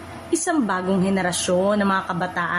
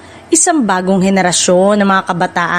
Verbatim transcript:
Isang bagong henerasyon ng mga kabataan